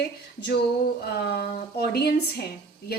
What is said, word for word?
जो ऑडियंस हैं या